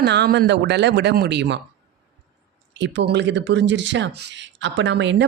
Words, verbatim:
நாம் அந்த உடலை விட முடியுமா? இப்போ உங்களுக்கு இது புரிஞ்சிருச்சா? அப்போ நாம் என்ன